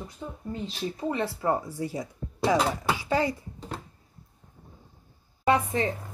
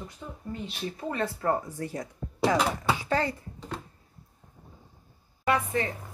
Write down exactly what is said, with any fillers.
kështu, mishi pulës, pra zihet edhe shpejt. Pasi